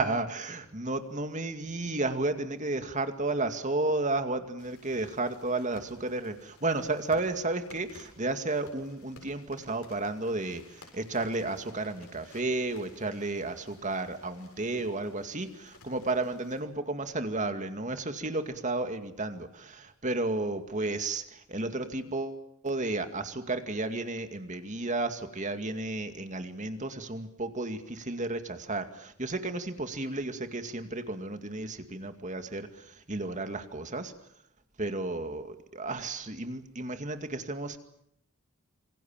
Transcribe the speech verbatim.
No, no me digas, voy a tener que dejar todas las sodas, voy a tener que dejar todas las azúcares. re- Bueno, sa- ¿sabes, sabes qué? De hace un, un tiempo he estado parando de echarle azúcar a mi café o echarle azúcar a un té o algo así, como para mantener un poco más saludable, ¿no? Eso sí lo que he estado evitando. Pero pues el otro tipo de a- azúcar que ya viene en bebidas o que ya viene en alimentos es un poco difícil de rechazar. Yo sé que no es imposible, yo sé que siempre cuando uno tiene disciplina puede hacer y lograr las cosas, pero ah, su- im- imagínate que estemos